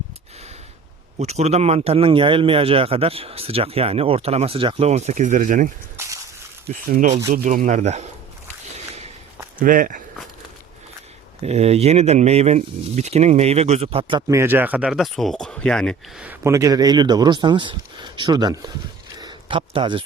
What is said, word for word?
Uçkurdan mantarının yayılmayacağı kadar sıcak, yani ortalama sıcaklığı on sekiz derecenin üstünde olduğu durumlarda. Ve e, yeniden meyve, bitkinin meyve gözü patlatmayacağı kadar da soğuk. Yani bunu gelir Eylül'de vurursanız şuradan taptaze